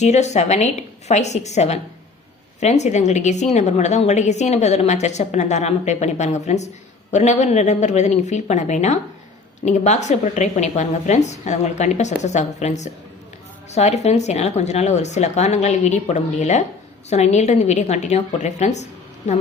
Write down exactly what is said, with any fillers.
Zero seven eight five six seven. Friends இது உங்களுடைய guessing number மட்டும் தான். உங்களுடைய கெஸ்ஸிங் நம்பர் இதோட மேட்ச் அச்சப் பண்ண தாராளமாக ப்ளே பண்ணி பாருங்கள் ஃப்ரெண்ட்ஸ். ஒரு நம்பர் ரெண்டு நம்பர் வருது நீங்கள் ஃபீல் பண்ண வேணாம், நீங்கள் பாக்ஸில் போட்டு ட்ரை பண்ணி பாருங்கள் ஃப்ரெண்ட்ஸ். அது உங்களுக்கு கண்டிப்பாக சக்ஸஸ் ஆகும் ஃப்ரெண்ட்ஸ். சாரி ஃப்ரெண்ட்ஸ், என்னால் கொஞ்ச நாள் ஒரு சில காரணங்களால் வீடியோ போட முடியலை. ஸோ நான் இன்னிலிருந்து வீடியோ கண்டினியூவாக போடுறேன் ஃப்ரெண்ட்ஸ்.